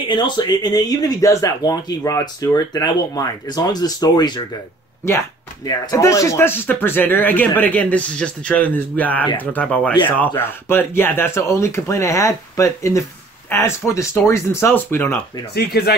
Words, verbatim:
And also, and even if he does that wonky Rod Stewart, then I won't mind as long as the stories are good. Yeah, yeah. That's, that's just want. that's just the presenter again. Presenter. But again, this is just the trailer. And this, yeah, I'm yeah. going to talk about what yeah, I saw. Yeah. But yeah, that's the only complaint I had. But in the as for the stories themselves, we don't know. We don't. See, because I.